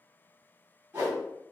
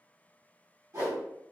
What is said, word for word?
(no speech)